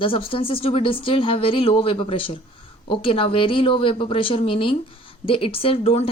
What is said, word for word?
The substances to be distilled have very low vapor pressure. Okay, now very low vapor pressure meaning they itself don't